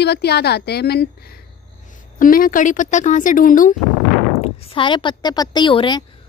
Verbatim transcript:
वक्त याद आते हैं। मैं अब मैं कड़ी पत्ता कहाँ से ढूंढूं, सारे पत्ते पत्ते ही हो रहे हैं।